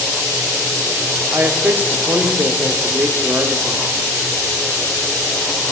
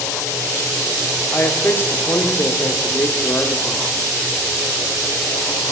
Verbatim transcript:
I have searched the phone filter to make the article.